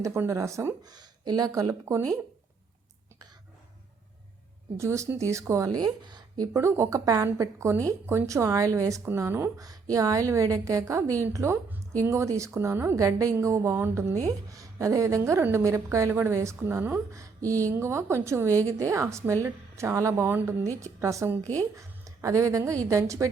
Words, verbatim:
చింతపండు రసం ఇలా కలుపుకొని జ్యూస్ని తీసుకోవాలి. ఇప్పుడు ఒక ప్యాన్ పెట్టుకొని కొంచెం ఆయిల్ వేసుకున్నాను. ఈ ఆయిల్ వేడెక్కాక దీంట్లో ఇంగువ తీసుకున్నాను. గడ్డ ఇంగువ బాగుంటుంది. అదేవిధంగా రెండు మిరపకాయలు కూడా వేసుకున్నాను. ఈ ఇంగువ కొంచెం వేగితే ఆ స్మెల్ చాలా బాగుంటుంది రసంకి. అదేవిధంగా ఈ దంచి